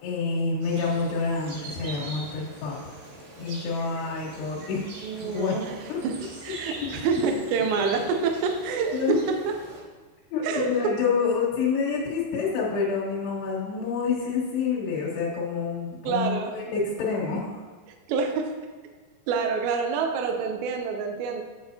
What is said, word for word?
E vediamo durante se è molto forte. Enjoy, go. Che mala. Yo sí me dio tristeza, pero mi mamá es muy sensible, o sea, como claro. Un extremo. Claro, claro, claro, no, pero te entiendo, te entiendo.